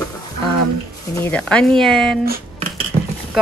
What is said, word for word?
Um, we need an onion.